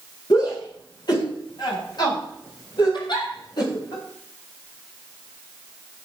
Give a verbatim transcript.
(no speech)